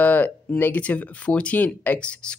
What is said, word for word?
uh, negative fourteen x squared.